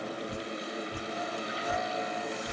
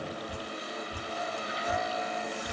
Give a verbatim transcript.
(no speech)